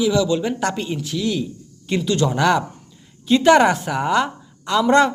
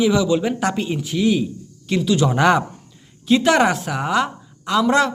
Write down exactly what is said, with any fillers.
এইভাবে বলবেন তাপি ইঞ্চি। কিন্তু জনাব কিতা রাসা আমরা